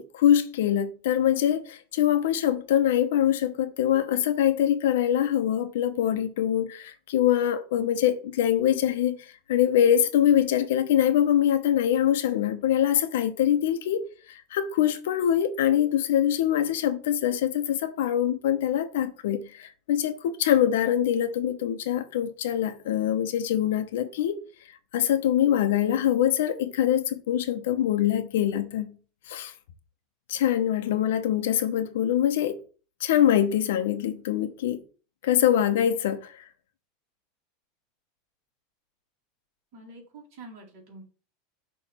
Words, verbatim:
खुश केलंत. तर म्हणजे जेव्हा आपण शब्द नाही पाळू शकत, तेव्हा असं काहीतरी करायला हवं. आपलं बॉडी टोन किंवा अ, म्हणजे लँग्वेज आहे आणि वेळेचा तुम्ही विचार केला, की नाही बाबा मी आता नाही आणू शकणार. पण याला असं काहीतरी देईल, की हा खुश पण होईल आणि दुसऱ्या दिवशी माझा शब्द जसाच्या तसा पाळून पण त्याला दाखवेल. म्हणजे खूप छान उदाहरण दिलं तुम्ही तुमच्या रोजच्या ला अ, म्हणजे जीवनातलं, की असं तुम्ही वागायला हवं जर एखादा चुकून शब्द मोडला गेला तर. छान वाटलं मला तुमच्यासोबत बोलून. म्हणजे छान माहिती सांगितलीत तुम्ही, की कसं वागायचं. मलाही खूप छान वाटलं तुम